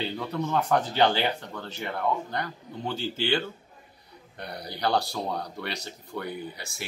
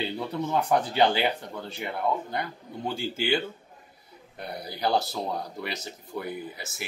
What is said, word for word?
Nós estamos numa fase de alerta agora geral, né, no mundo inteiro, é, em relação à doença que foi recente.